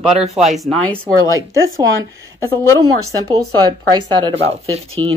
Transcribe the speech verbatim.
butterfly's nice, where like this one is a little more simple, so I'd price that at about fifteen